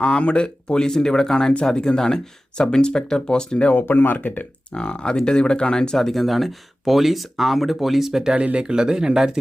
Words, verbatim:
Armed പോലീസിൻ്റെ ഇവിടെ കാണാൻ സാധിക്കുന്നതാണ്. സബ് ഇൻസ്പെക്ടർ പോസ്റ്റിൻ്റെ ഓപ്പൺ മാർക്കറ്റ് അതിൻ്റെത് ഇവിടെ കാണാൻ സാധിക്കുന്നതാണ്. പോലീസ് ആംഡ് പോലീസ് ബറ്റാലിയനിലേക്കുള്ളത് രണ്ടായിരത്തി